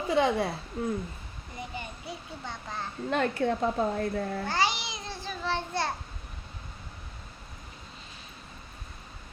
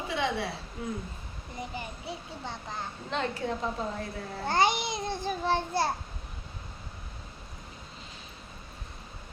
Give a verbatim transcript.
ஊத்துறாத. ம் கேக்கு பாப்பா என்ன வைக்கிறா பாப்பா வாயில? வாயில சுசுபாசா